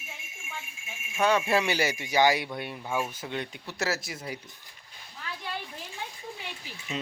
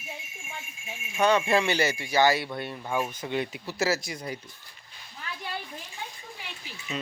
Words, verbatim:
हा फॅमिली आहे तुझी आई बहीण भाऊ सगळे ती कुत्र्याचीच आहे तू. माझी आई बहीण नाही तुम्ही.